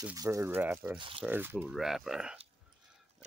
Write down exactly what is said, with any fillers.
the bird wrapper, bird food wrapper.